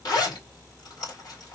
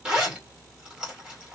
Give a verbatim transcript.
(no speech)